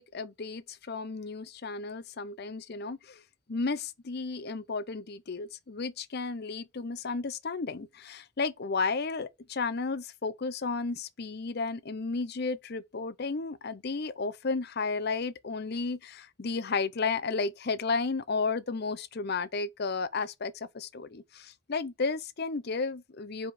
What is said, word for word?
updates from news channels sometimes, you know, miss the important details, which can lead to misunderstanding. Like, while channels focus on speed and immediate reporting, uh, they often highlight only the headline, like headline or the most dramatic uh, aspects of a story. Like, this can give view